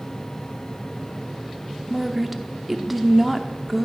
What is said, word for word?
Margaret, it did not go